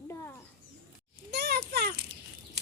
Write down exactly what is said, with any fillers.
Da. Da, fuck.